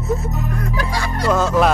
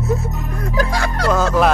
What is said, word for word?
Lah